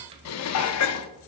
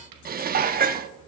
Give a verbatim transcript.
(no speech)